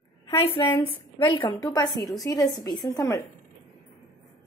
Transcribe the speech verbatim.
Hi friends, welcome to Pasi Rusi Recipes in Tamil.